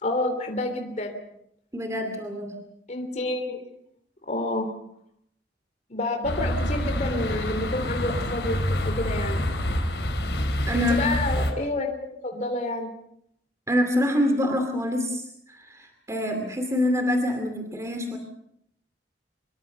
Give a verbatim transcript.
اه بحبها جدا. بجد والله. انتي؟ اه ب- بقرأ كتير جدا لما يكون عندي وقت فاضي وكده يعني. انتي انا بقى ايه هوايتك المفضلة يعني؟ انا بصراحه مش بقرا خالص. آه، بحس ان انا بزهق من القرايه شويه.